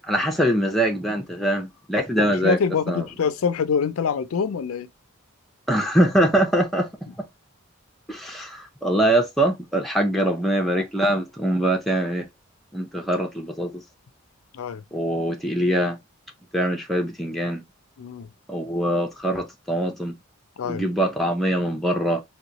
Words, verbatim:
على حسب المزاج بقى، انت فاهم، الاكل ده مش فاكر مزاج بس البطاطس انا. بتوع الصبح دول انت اللي عملتهم ولا ايه؟ والله يا اسطى الحاجة ربنا يبارك لها بتقوم بقى تعمل ايه؟ تقوم تخرط البطاطس ايوه. وتقليها، وتعمل شوية بتنجان، امم. وتخرط الطماطم، ايوه. وتجيب بقى طعمية من بره،